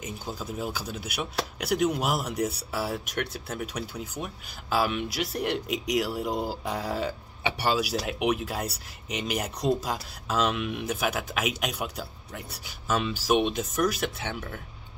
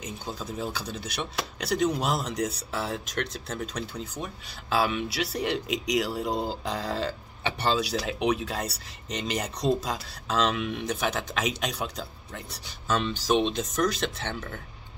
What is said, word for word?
In Captain Real, Captain of the show. You guys are doing well on this uh, third of September twenty twenty-four. Um, just a, a, a little uh, apology that I owe you guys, a mea culpa, um, the fact that I, I fucked up, right? Um, so the first of September,